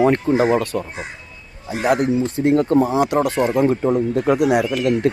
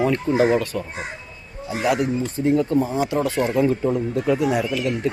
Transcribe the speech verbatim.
ഓനിക്കുണ്ടാവും അവിടെ സ്വർഗം. അല്ലാതെ മുസ്ലിങ്ങൾക്ക് മാത്രം അവിടെ സ്വർഗം കിട്ടുള്ളൂ. ഹിന്ദുക്കൾക്ക് നേരത്തെ എന്ത്